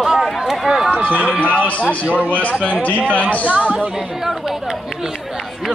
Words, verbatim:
Cleaning house is your West Bend defense.